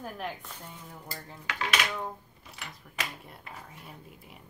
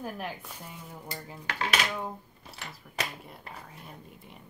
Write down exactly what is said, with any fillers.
The next thing that we're going to do is we're going to get our handy dandy